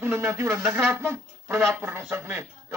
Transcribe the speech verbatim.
तुमने माथि एउटा नकारात्मक प्रभाव पर्न सक्ने